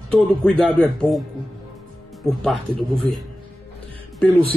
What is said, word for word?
todo cuidado é pouco por parte do governo. Pelo